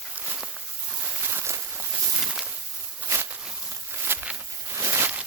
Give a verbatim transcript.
(no speech)